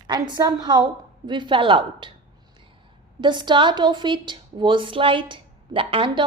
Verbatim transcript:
and somehow we fell out. The start of it was slight, the end